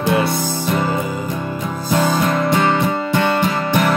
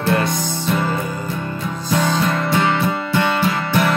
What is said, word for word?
vessels.